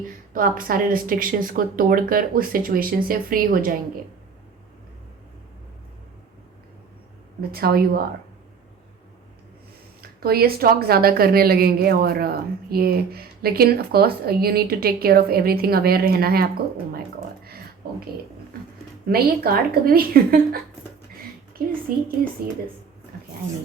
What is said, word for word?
तो आप सारे रिस्ट्रिक्शंस को तोड़कर उस सिचुएशन से फ्री हो जाएंगे। That's how you are. तो ये स्टॉक ज़्यादा करने लगेंगे और ये, लेकिन of course you need to take care of everything, aware रहना है आपको। ओ माय गॉड, ओके, मैं ये कार्ड कभी भी can you see can you see this, okay I need